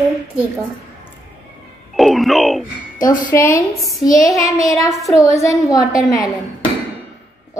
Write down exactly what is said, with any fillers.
तरीका। Oh no! तो friends ये है मेरा फ्रोजन वाटरमेलन।